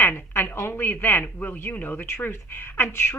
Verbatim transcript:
Then and only then will you know the truth, and truth